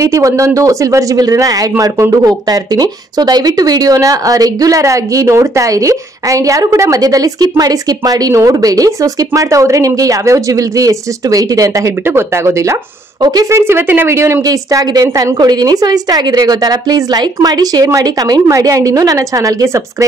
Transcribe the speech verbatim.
ರೀತಿ ಒಂದೊಂದು silver ಜ್ಯುವೆಲರಿನ add ಮಾಡ್ಕೊಂಡು ಹೋಗ್ತಾ ಇರ್ತೀನಿ. ಸೊ ದಯವಿಟ್ಟು ವಿಡಿಯೋನ ರೆಗ್ಯುಲರ್ ಆಗಿ ನೋಡ್ತಾ ಇರಿ ಅಂಡ್ ಯಾರು ಕೂಡ ಮಧ್ಯದಲ್ಲಿ ಸ್ಕಿಪ್ ಮಾಡಿ ಸ್ಕಿಪ್ ಮಾಡಿ ನೋಡಬೇಡಿ. ಸೊ ಸ್ಕಿಪ್ ಮಾಡ್ತಾ ಹೋದ್ರೆ ನಿಮ್ಗೆ ಯಾವ್ಯಾವ ಜ್ಯುವೆಲರಿ ಎಷ್ಟೆಷ್ಟು ವೆಯ್ಟ್ ಇದೆ ಅಂತ ಹೇಳ್ಬಿಟ್ಟು ಗೊತ್ತಾಗೋದಿಲ್ಲ. ಓಕೆ ಫ್ರೆಂಡ್ಸ್, ಇವತ್ತಿನ ವಿಡಿಯೋ ನಿಮ್ಗೆ ಇಷ್ಟ ಆಗಿದೆ ಅಂತ ಅನ್ಕೊಂಡಿದೀನಿ. ಸೊ ಇಷ್ಟ ಆಗಿದ್ರೆ ಗೊತ್ತಲ್ಲ, ಪ್ಲೀಸ್ ಲೈಕ್ ಮಾಡಿ, ಶೇರ್ ಮಾಡಿ, ಕಮೆಂಟ್ ಮಾಡಿ ಅಂಡ್ ಇನ್ನು ನನ್ನ ಚಾನಲ್ಗೆ ಸಬ್ಸ್ಕ್ರೈಬ್